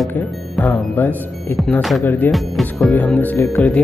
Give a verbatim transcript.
Okay हाँ बस इतना सा कर दिया, इसको भी हमने सिलेक्ट कर दिया।